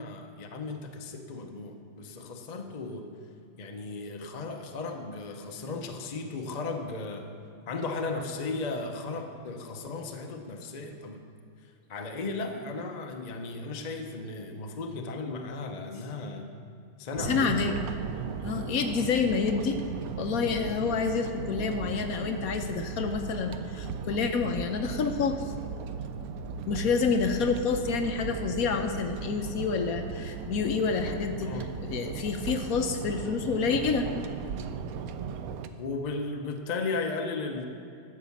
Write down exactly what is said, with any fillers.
يا عم أنت كسبته مجنون بس خسرته، يعني خر- خرج خسران شخصيته، خرج عنده حالة نفسية، خرج خسران صحته النفسية. طب على ايه؟ لا انا يعني انا شايف ان المفروض نتعامل معاها على انها سنة سنة عادية. عادية. اه يدي زي ما يدي. والله هو عايز يدخل كلية معينة او انت عايز تدخله مثلا كلية معينة، دخله خاص. مش لازم يدخله خاص يعني حاجة فظيعة مثلا اي يو سي ولا بي يو اي ولا الحاجات دي. في في خاص في الفلوس قليلة. وبالتالي هيقلل